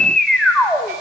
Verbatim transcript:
(no speech)